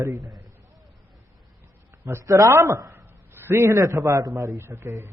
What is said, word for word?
મસ્તરામ સિંહને થપાટ મારી શકે.